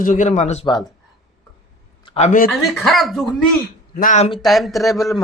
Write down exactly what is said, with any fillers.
যুগের মানুষ বাল, আমি আমি খারাপ যুগ নি না, আমি টাইম ট্রাভেল